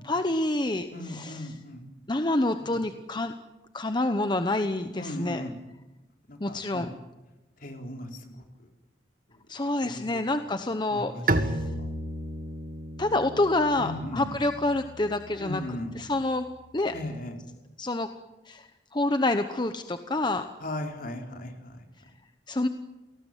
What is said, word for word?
ぱり、うんうんうん。生の音にかかなうものはないでうんすね。うん。なんか、もちろん。はい。低音がすごくそうですね、なんか響いてくるその、感じがします。ただ音うんうが迫ん。力あるってだけじゃうんうなくって、ん。その、ね、ええええ。そのホール内の空気とかはいはいはいはいはい。そん